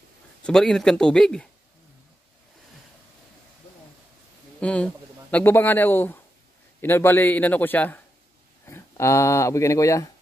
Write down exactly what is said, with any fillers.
Sobrang init kang tubig. Mm. Nagbaba nga niya ako. Inabali, inano ko siya. Ah, uh, aboy ka ni kuya.